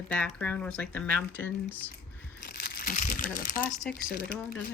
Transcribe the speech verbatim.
The background was like the mountains. Let's get rid of the plastic so the dog doesn't